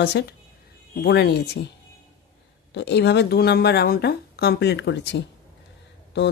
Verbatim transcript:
Set বুনে নিয়েছি। তো এইভাবে দু নাম্বার রাউন্ডটা কমপ্লিট করেছি।